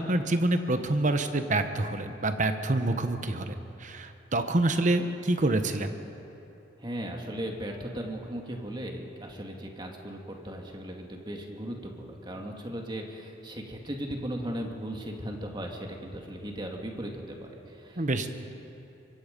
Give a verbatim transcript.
আপনার জীবনে প্রথম বার আসলে ব্যর্থ হলেন বা ব্যর্থর মুখোমুখি হলেন, তখন আসলে কি করেছিলেন? হ্যাঁ, আসলে ব্যর্থতার মুখোমুখি হলে আসলে যে কাজগুলো করতে হয় সেগুলো কিন্তু বেশ গুরুত্বপূর্ণ। কারণ হচ্ছে হলো যে সেক্ষেত্রে যদি কোনো ধরনের ভুল সিদ্ধান্ত হয় সেটা কিন্তু আসলে হিতে আরো বিপরীত হতে পারে। বেশ